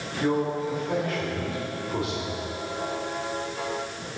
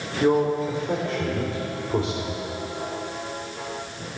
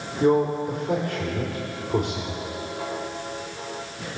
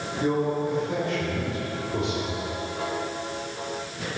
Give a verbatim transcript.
Your affectionate pussy.